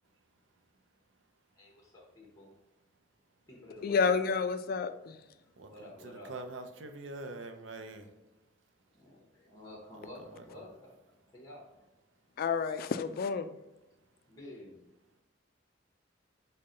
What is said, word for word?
Yo, yo, what's up? Welcome to the Clubhouse Trivia, everybody. Welcome, welcome, welcome to y'all. All right, so boom. Big.